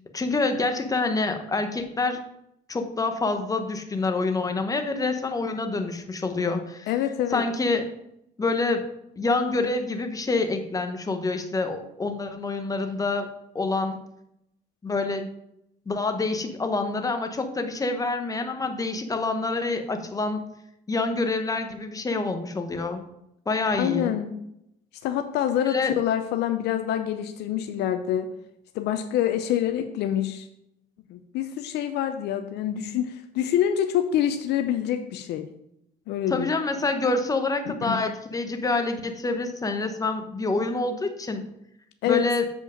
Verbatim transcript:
Çünkü gerçekten hani erkekler çok daha fazla düşkünler oyun oynamaya ve resmen oyuna dönüşmüş oluyor. Evet, evet. Sanki böyle yan görev gibi bir şey eklenmiş oluyor işte onların oyunlarında olan böyle daha değişik alanlara ama çok da bir şey vermeyen ama değişik alanlara açılan yan görevler gibi bir şey olmuş oluyor. Bayağı iyi. Aynen. İşte hatta zar Böyle atıyorlar falan, biraz daha geliştirmiş ileride. İşte başka şeyler eklemiş. Bir sürü şey vardı ya. Yani düşün, düşününce çok geliştirilebilecek bir şey. Öyle tabii canım diyeyim. mesela görsel olarak da daha etkileyici bir hale getirebilirsin. Hani resmen bir oyun olduğu için Evet. böyle